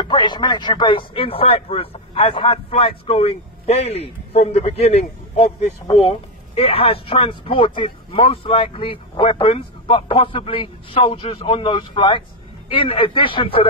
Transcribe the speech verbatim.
The British military base in Cyprus has had flights going daily from the beginning of this war. It has transported most likely weapons, but possibly soldiers on those flights. In addition to that,